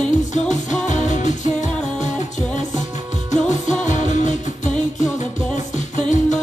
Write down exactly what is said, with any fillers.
Knows how to get you out of that dress. Knows how to make you think you're the best thing.